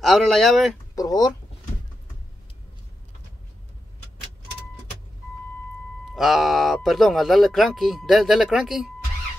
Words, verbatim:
Abre la llave, por favor. Ah, perdón, al darle cranky, dale cranky.